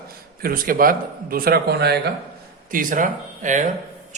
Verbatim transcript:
फिर उसके बाद दूसरा कौन आएगा, तीसरा एयर